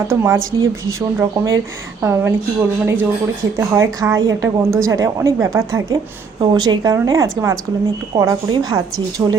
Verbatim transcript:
তো মাছ নিয়ে ভীষণ রকমের মানে কি বলবো মানে জোর করে খেতে হয়, খাই, একটা গন্ধ ছাড়ে, অনেক ব্যাপার থাকে। তো সেই কারণে আজকে মাছগুলো আমি একটু কড়া করেই ভাজছি। ঝোলে